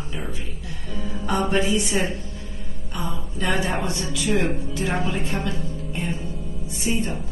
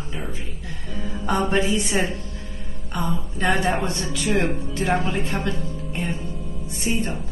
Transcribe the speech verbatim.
nervy. Uh, but he said, uh, no, that wasn't true. Did I want to come and, and see them?